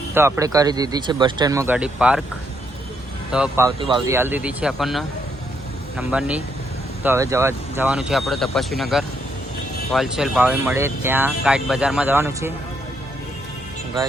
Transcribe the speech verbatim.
તો આપણે કરી દીધી છે બસ સ્ટેન્ડમાં ગાડી પાર્ક. તો પાવતી બાવતી હાલ દીધી છે આપણને નંબરની. તો હવે જવા જવાનું છે આપણે તપસ્વીનગર હોલસેલ ભાવે મળે ત્યાં કાઈટ બજારમાં જવાનું છે.